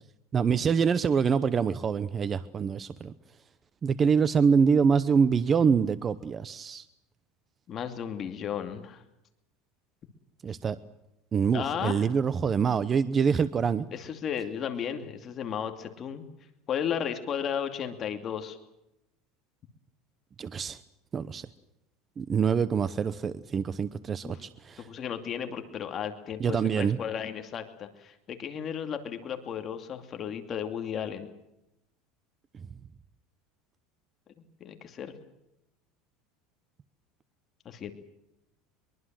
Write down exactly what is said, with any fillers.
No, Michelle Jenner seguro que no, porque era muy joven ella cuando eso, pero... ¿De qué libros se han vendido más de un billón de copias? Más de un billón. Esta... Uf, ah. El libro rojo de Mao. Yo, yo dije el Corán. ¿eh? Eso es de... Yo también. Eso es de Mao Zedong. ¿Cuál es la raíz cuadrada de ochenta y dos? Yo qué sé. No lo sé. nueve coma cero cinco cinco tres ocho. Supuse que no tiene, porque, pero ah, tiene. Yo también. Raíz cuadrada inexacta. ¿De qué género es la película Poderosa Afrodita de Woody Allen? Bueno, tiene que ser así.